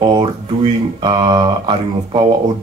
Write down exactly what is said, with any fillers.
or doing uh, a ring of power or